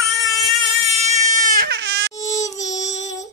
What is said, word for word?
(no speech)